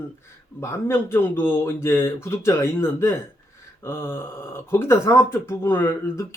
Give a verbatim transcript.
만 명 정도 이제 구독자가 있는데 어, 거기다 상업적 부분을 넣기